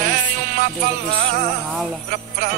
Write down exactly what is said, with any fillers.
uma palavra pra